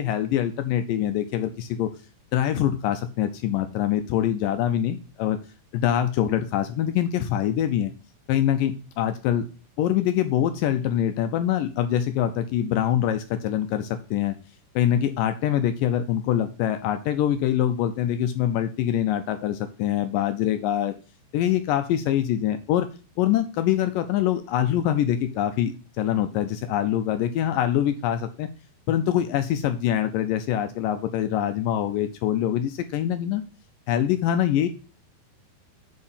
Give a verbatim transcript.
Healthy alternative हैं। देखिए, अगर किसी को ड्राई फ्रूट खा सकते हैं अच्छी मात्रा में, थोड़ी ज़्यादा भी नहीं, और डार्क चॉकलेट खा सकते हैं। देखिए, इनके फ़ायदे भी हैं। कहीं न कहीं आजकल और भी देखिए बहुत से अल्टरनेट हैं, पर ना अब जैसे क्या होता है कि ब्राउन राइस का चलन कर सकते हैं। कहीं न कहीं आटे में देखिए, अगर उनको लगता है, आटे को भी कई लोग बोलते हैं देखिए उसमें मल्टीग्रेन आटा कर सकते हैं, बाजरे का। देखिए, ये काफ़ी सही चीज़ें हैं। और और ना कभी-कभार क्या होता है ना, लोग आलू का भी देखिए काफ़ी चलन होता है। जैसे आलू का देखिए, हाँ, आलू भी खा सकते हैं, परंतु कोई ऐसी सब्जियाँ ऐड करें, जैसे आजकल आपको पता है राजमा हो गए, छोले हो गए, जिससे कहीं न कहीं ना हेल्दी खाना ये